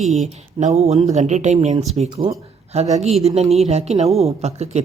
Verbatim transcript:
ನಾವು ಒಂದು ಗಂಟೆ ಟೈಮ್ ನೆನೆಸಬೇಕು. ಹಾಗಾಗಿ ಇದನ್ನು ನೀರು ಹಾಕಿ ನಾವು ಪಕ್ಕಕ್ಕೆ